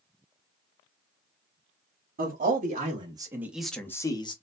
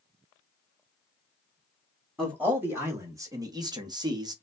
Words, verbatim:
Of all the islands in the eastern seas,